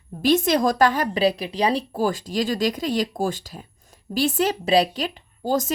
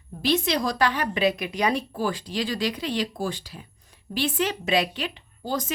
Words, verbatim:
B से होता है ब्रैकेट यानी कोष्ठ, ये जो देख रहे हैं ये कोष्ठ है। बी से ब्रैकेट, ओ से